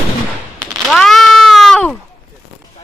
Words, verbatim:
Wow!